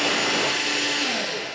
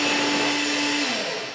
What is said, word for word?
(no speech)